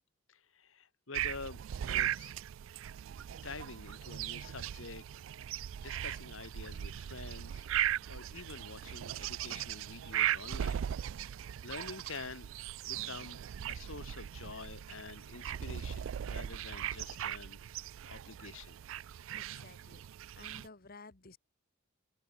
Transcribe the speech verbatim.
Whether it's diving into a new subject, discussing ideas with friends, or even watching educational videos online, learning can become a source of joy and inspiration rather than just an obligation. Exactly. And the wrap this